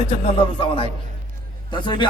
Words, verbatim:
चंदनराव सावंत आहे. तसं मी